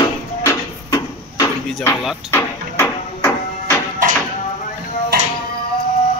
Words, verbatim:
ভিজা মলাট।